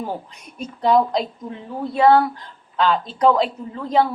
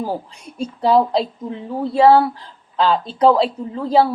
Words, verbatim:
mo. Ikaw ay tuluyang uh, ikaw ay tuluyang